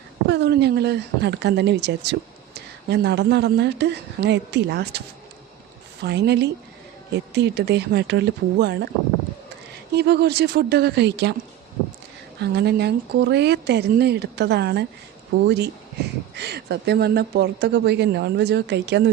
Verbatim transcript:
അപ്പോൾ അതുകൊണ്ട് ഞങ്ങൾ നടക്കാൻ തന്നെ വിചാരിച്ചു. അങ്ങനെ നടന്ന് നടന്നിട്ട് അങ്ങനെ എത്തി. ലാസ്റ്റ് ഫൈനലി എത്തിയിട്ടതേ മെട്രോയിൽ പോവുകയാണ്. ഇനിയിപ്പോൾ കുറച്ച് ഫുഡൊക്കെ കഴിക്കാം. അങ്ങനെ ഞാൻ കുറേ തിരഞ്ഞെടുത്തതാണ് പൂരി. സത്യം പറഞ്ഞാൽ പുറത്തൊക്കെ പോയി നോൺ വെജൊക്കെ കഴിക്കാമെന്ന്